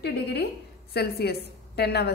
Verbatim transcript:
fifty degree Celsius ten hours.